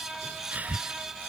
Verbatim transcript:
(no speech)